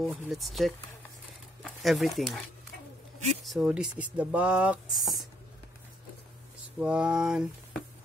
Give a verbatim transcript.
let's check everything. So this is the box. This one.